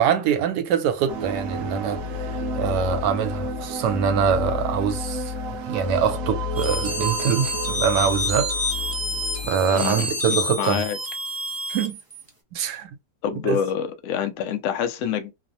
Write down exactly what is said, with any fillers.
عندي عندي كذا خطة يعني إن أنا آه، أعملها، خصوصا إن أنا عاوز يعني أخطب آه، البنت اللي أنا عاوزها. امم فعندي كذا خطة. معاك. طب، آه، يعني انت انت حاسس انك